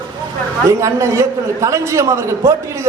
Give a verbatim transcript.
எங்க அண்ணன் இயக்குனர் களஞ்சியம் அவர்கள் போட்டியிடுகிறார்.